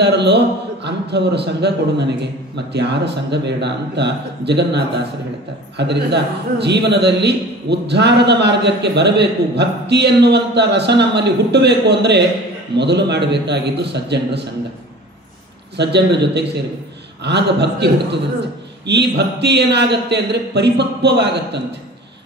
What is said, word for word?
ಯಾರಲ್ಲೋ ಅಂಥವರ ಸಂಘ ಕೊಡು ನನಗೆ, ಮತ್ತೆ ಯಾರ ಸಂಘ ಬೇಡ ಅಂತ ಜಗನ್ನಾಥದಾಸರು ಹೇಳ್ತಾರೆ. ಆದ್ದರಿಂದ ಜೀವನದಲ್ಲಿ ಉದ್ಧಾರದ ಮಾರ್ಗಕ್ಕೆ ಬರಬೇಕು, ಭಕ್ತಿ ಎನ್ನುವಂಥ ರಸ ನಮ್ಮಲ್ಲಿ ಹುಟ್ಟಬೇಕು ಅಂದರೆ ಮೊದಲು ಮಾಡಬೇಕಾಗಿದ್ದು ಸಜ್ಜನರ ಸಂಘ, ಸಜ್ಜನರ ಜೊತೆಗೆ ಸೇರಬೇಕು. ಆಗ ಭಕ್ತಿ ಹುಟ್ಟುತ್ತದಂತೆ. ಈ ಭಕ್ತಿ ಏನಾಗತ್ತೆ ಅಂದರೆ ಪರಿಪಕ್ವವಾಗತ್ತಂತೆ.